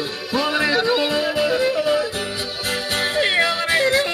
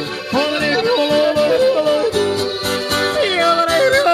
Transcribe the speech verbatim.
(no speech)